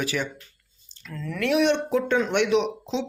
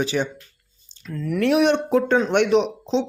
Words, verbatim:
છે new York cotton વાયદો ખૂબ